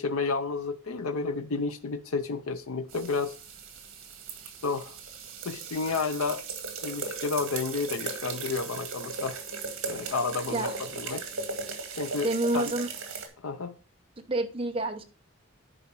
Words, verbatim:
geçirme, yalnızlık değil de böyle bir bilinçli bir seçim kesinlikle. Biraz işte o dış dünyayla ilişkide o dengeyi de güçlendiriyor bana kalırsa. Yani arada bunu ya, yapabilmek. Çünkü Cem Yılmaz'ın repliği geldi.